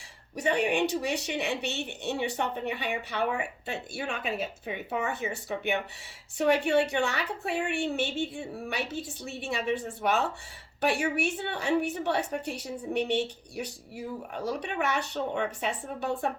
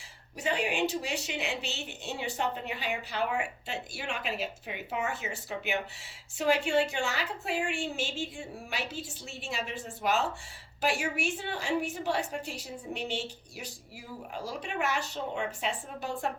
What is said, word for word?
Without your intuition and faith in yourself and your higher power, that you're not going to get very far here, Scorpio. So I feel like your lack of clarity maybe might be just leading others as well. But your reasonable, unreasonable expectations may make your, you a little bit irrational or obsessive about something.